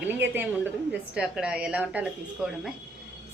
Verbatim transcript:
Lining అయితే ఏమి ఉండదు, జస్ట్ అక్కడ ఎలా ఉంటే అలా తీసుకోవడమే.